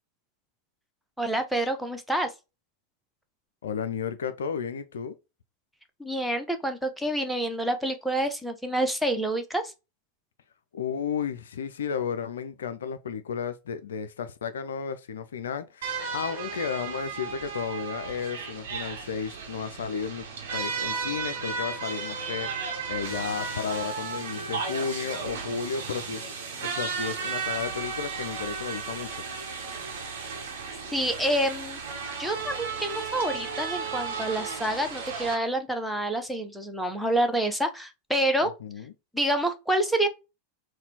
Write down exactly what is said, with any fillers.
Hola Pedro, ¿cómo estás? Hola, Niurka, ¿todo bien? ¿Y tú? Bien, te cuento que vine viendo la película de Destino Final seis, ¿lo ubicas? Uy, sí, sí, la verdad me encantan las películas de, de esta saga, ¿no? Destino Final. Aunque vamos a decirte que todavía eh, Destino Final seis no ha salido en mi país en cines. Creo que va a salir, no sé, eh, ya para ahora como inicio de junio o julio. Pero sí es, o sea, sí es una saga de películas que me interesa y me gusta mucho. Sí, em, yo también tengo favoritas en cuanto a la saga, no te quiero adelantar nada de la seis, entonces no vamos a hablar de esa, pero Ujú. digamos, ¿cuál sería?